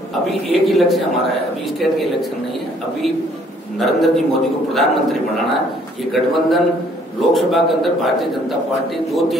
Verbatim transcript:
अभी एक इलेक्शन हमारा है, अभी स्टेट के इलेक्शन नहीं है। अभी नरेंद्र जी मोदी को प्रधानमंत्री बनाना है। ये गठबंधन लोकसभा के अंदर भारतीय जनता पार्टी दो तीन